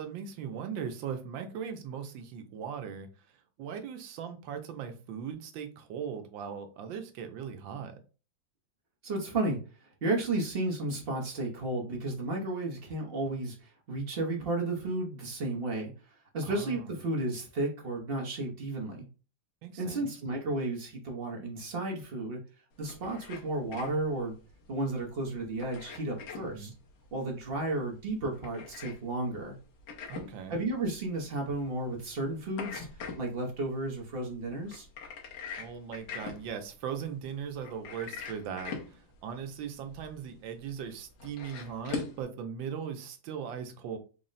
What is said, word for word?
It makes me wonder, so if microwaves mostly heat water, why do some parts of my food stay cold while others get really hot? So it's funny. You're actually seeing some spots stay cold because the microwaves can't always reach every part of the food the same way, especially if the Oh, food is thick or not shaped evenly. makes And since sense. microwaves heat the water inside food, the spots with more water or the ones that are closer to the edge heat up Mhm. first, while the drier or deeper parts take longer. Okay. Have you ever seen this happen more with certain foods, like leftovers or frozen dinners? Oh my God, yes, frozen dinners are the worst for that. Honestly, sometimes the edges are steaming hot, but the middle is still ice cold.